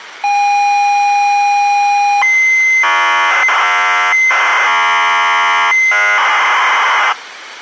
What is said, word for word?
(no speech)